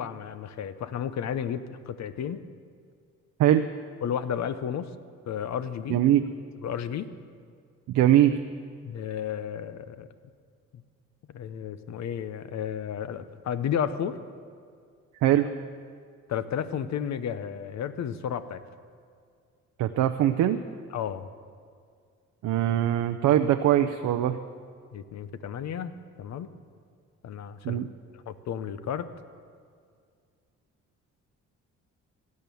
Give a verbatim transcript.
مخارج، واحنا ممكن عادي نجيب قطعتين حلو. كل واحده ب ألف ونص ار جي بي جميل بالار جي بي جميل. آه، آه، اسمه ايه دي دي ار أربعة حلو. تلاتة آلاف ومتين ميجا هرتز السرعه بتاعتها. تلاتة آلاف ومتين اه آه، طيب ده كويس والله. اتنين في تمانية تمام. انا عشان نحطهم للكارت